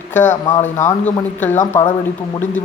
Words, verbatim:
மாலை நான்கு மணிக்கெல்லாம் படப்பிடிப்பு முடிந்து